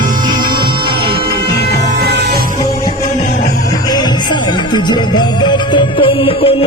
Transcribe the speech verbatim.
तुझे भगत कौन कौन